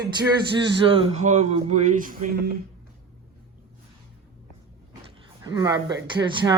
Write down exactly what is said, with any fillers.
This is a horrible experience. My vacation.